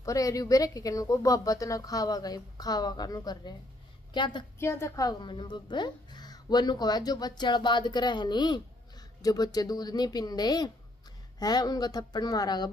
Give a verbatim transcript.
पर बेरे के कहने को बाबा तो ना खावा गए खावा कानू कर रहे हैं क्या तक क्या तक खाओ मैंने बब्बे वनु कहा जो बच्चे बाद करे है नी जो बच्चे दूध नहीं पींदे हैं उनका थप्पड़ मारा